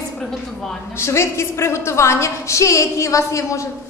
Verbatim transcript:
Приготування. Швидкість приготування. Ще які у вас є, може?